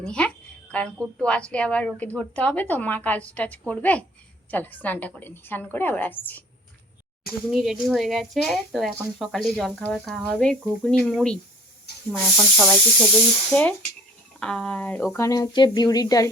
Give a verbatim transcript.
হ্যাঁ, কারণ কুট্টু আসলে আবার ওকে ধরতে হবে তো, মা কাজ টাজ করবে। চলো স্নানটা করে নিই, স্নান করে আবার আসছি। ঘুগনি রেডি হয়ে গেছে, তো এখন সকালে জলখাবার খাওয়া হবে ঘুগনি মুড়ি। মা এখন সবাইকে খেতে দিচ্ছে। আর ওখানে হচ্ছে বিউলির ডাল